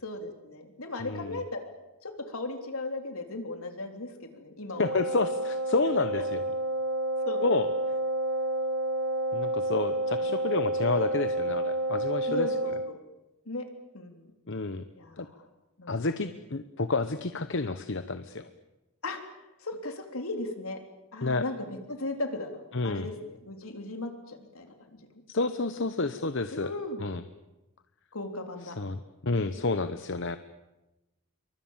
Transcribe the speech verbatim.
そうですね。でもあれ考えうん。たら、ちょっと香り違うだけで全部同じ味ですけどね、今思えば。そうすそうなんですよ。そう。そう。なんかそう、着色料も違うだけですよね、あれ。味は一緒そうですよね。そうそう。ね、うん。うん。いや、たなんか小豆ん、僕小豆かけるの好きだったんですよ。あ、そっかそっか、いいですね。ああ、なんかね。めっちゃ贅沢だな。うん。あれですね、宇治宇治抹茶みたいな感じの。そうそうそう、そうですそうです。うん。うん。豪華版だ。そう、うん、そうなんですよね。